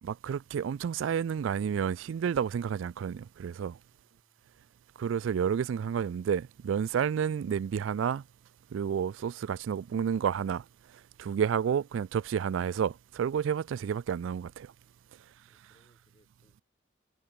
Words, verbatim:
막 그렇게 엄청 쌓여있는 거 아니면 힘들다고 생각하지 않거든요. 그래서 그릇을 여러 개 생각한 건 없는데 면 삶는 냄비 하나 그리고 소스 같이 넣고 볶는 거 하나 두 개 하고 그냥 접시 하나 해서 설거지 해봤자 세 개밖에 안 나온 것 같아요.